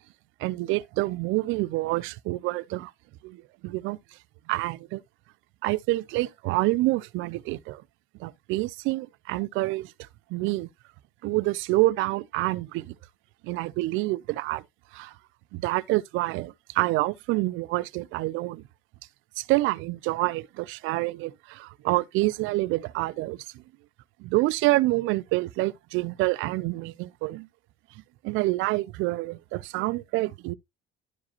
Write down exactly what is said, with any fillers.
and let the movie wash over the, you know, and I felt like almost meditative. The pacing encouraged me to the slow down and breathe, and I believed that that is why I often watched it alone. Still, I enjoyed the sharing it occasionally with others. Those shared moments felt like gentle and meaningful, and I liked hearing the soundtrack